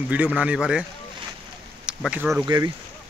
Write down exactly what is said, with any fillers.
Video बना नहीं पा रहे, बाकी थोड़ा रुक गए अभी।